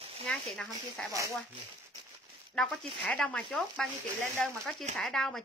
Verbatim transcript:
nha. Chị nào không chia sẻ bỏ qua. Đâu có chia sẻ đâu mà chốt. Bao nhiêu chị lên đơn mà có chia sẻ đâu mà